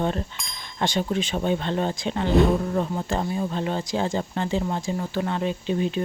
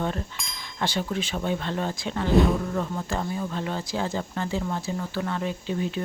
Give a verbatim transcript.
আশা করি সবাই ভালো আছেন। আল্লাহর রহমতে আমিও ভালো আছি। আজ আপনাদের মাঝে নতুন আরও একটি ভিডিও